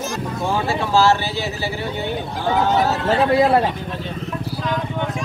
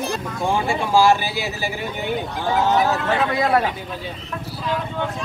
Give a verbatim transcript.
कौन मार रहे हैं, ऐसे लग रहे हो। लगा भैया लगा।